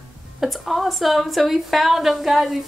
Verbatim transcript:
That's awesome. So we found him, guys. We